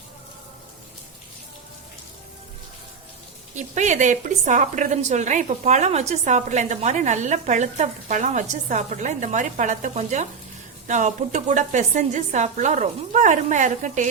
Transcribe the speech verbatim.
இப்ப இதை எப்படி சாப்பிடுறதுன்னு சொல்றேன். இப்ப பழம் வச்சு சாப்பிடலாம். இந்த மாதிரி நல்ல பழுத்த பழம் வச்சு சாப்பிடலாம். இந்த மாதிரி பழத்தை கொஞ்சம் புட்டு கூட பிசைஞ்சு சாப்பிடலாம். ரொம்ப அருமையா இருக்கு.